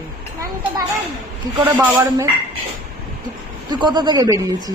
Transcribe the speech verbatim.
কি করে বাবার মেয়ে? তুই কোথা থেকে বেরিয়েছিস?